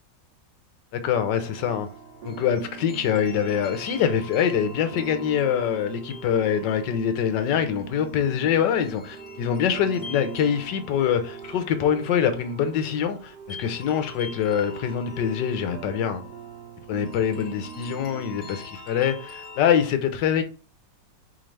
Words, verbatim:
D'accord, ouais, c'est ça, hein. Donc, ouais, Flick, euh, il avait, euh, si, il avait fait, ouais, il avait bien fait gagner euh, l'équipe euh, dans laquelle il était l'année dernière. Ils l'ont pris au P S G. Ouais, ouais, ils ont, ils ont bien choisi Na- Kaifi pour. euh, je trouve que pour une fois, il a pris une bonne décision. Parce que sinon, je trouvais que le, le président du P S G, il gérait pas bien, hein. Il prenait pas les bonnes décisions, il faisait pas ce qu'il fallait. Là, il s'est fait très